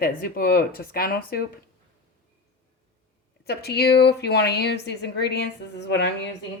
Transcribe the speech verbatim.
that Zuppo Toscano soup. It's up to you if you want to use these ingredients. This is what I'm using.